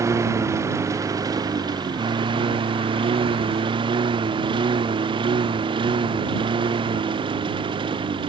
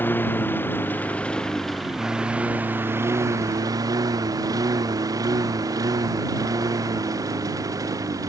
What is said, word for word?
(no speech)